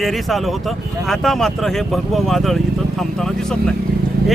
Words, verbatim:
Eris आलं होतं. आता मात्र हे भगवं वादळ इथं थांबताना दिसत नाही.